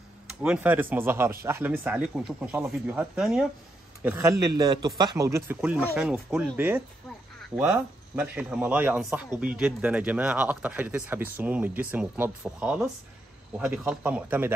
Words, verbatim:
وين فارس ما ظهرش. احلى مسا عليكم، ونشوفكم ان شاء الله فيديوهات ثانيه. الخل التفاح موجود في كل مكان وفي كل بيت، وملح الهيمالايا انصحكم بيه جدا يا جماعه، اكتر حاجه تسحب السموم من الجسم وتنظفه خالص. وهذه خلطه معتمده